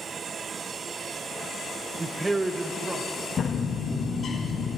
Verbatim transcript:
He parried in front.